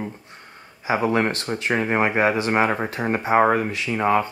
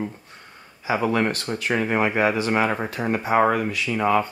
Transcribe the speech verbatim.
have a limit switch or anything like that. It doesn't matter if I turn the power of the machine off.